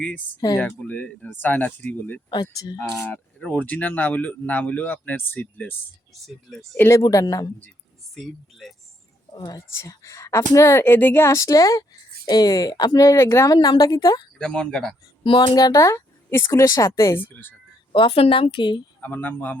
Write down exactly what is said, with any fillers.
Piece ইয়া বলে China three বলে। আচ্ছা। আর এর অরিজিনাল নাম হলো নাম হলো আপনার সিডলেস। সিডলেস এই লেবুটার নাম? জি সিডলেস। ও আচ্ছা। আপনার এদিকে আসলে এই আপনার গ্রামের নামটা কি তা? এটা মনগাটা। মনগাটা স্কুলের সাথে। স্কুলের সাথে। ও আপনার নাম কি? আমার নাম